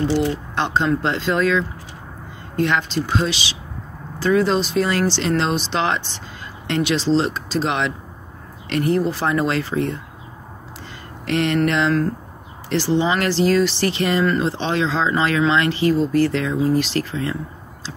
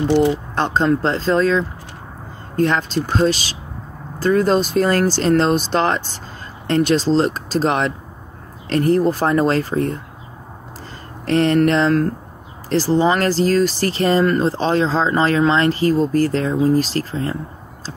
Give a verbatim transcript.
outcome but failure. You have to push through those feelings and those thoughts and just look to God, and He will find a way for you. And um, as long as you seek Him with all your heart and all your mind, He will be there when you seek for Him.